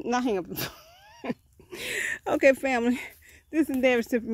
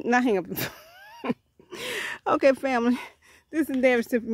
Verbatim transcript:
Not hang up. Okay, family. This is David's tip.